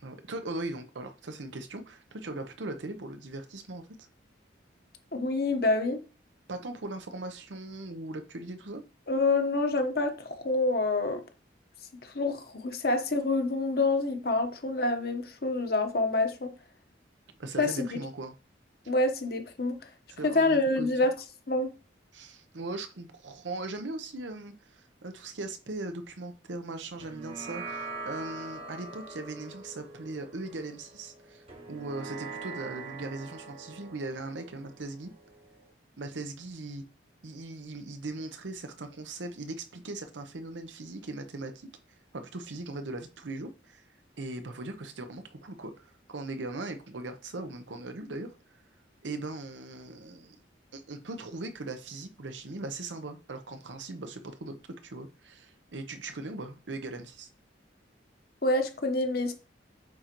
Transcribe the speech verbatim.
Ah ouais. Toi oh oui, donc alors ça c'est une question. Toi tu regardes plutôt la télé pour le divertissement en fait? Oui, bah oui. Pas tant pour l'information ou l'actualité, tout ça? Euh, non, j'aime pas trop. euh, C'est toujours, c'est assez redondant. Ils parlent toujours de la même chose aux informations. Bah, c'est Ça, assez c'est des... déprimant quoi. Ouais, c'est déprimant. Je Tu vas avoir préfère beaucoup le comme ça. divertissement. Ouais, je comprends. J'aime bien aussi euh, euh, tout ce qui est aspect euh, documentaire, machin, j'aime bien ça. Euh, à l'époque, il y avait une émission qui s'appelait euh, E égale M six, où euh, c'était plutôt de la vulgarisation scientifique, où il y avait un mec, euh, Matt Lesguy. Matt Lesguy, il, il- il- il démontrait certains concepts, il expliquait certains phénomènes physiques et mathématiques, enfin plutôt physiques en fait de la vie de tous les jours. Et bah faut dire que c'était vraiment trop cool quoi. Quand on est gamin et qu'on regarde ça, ou même quand on est adulte d'ailleurs, et ben on, on- on peut trouver que la physique ou la chimie, bah, c'est sympa. Alors qu'en principe, bah, c'est pas trop notre truc, tu vois. Et tu, tu connais ou pas? E égale M six. Ouais, je connais, mais